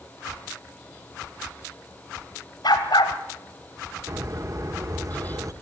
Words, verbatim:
(no speech)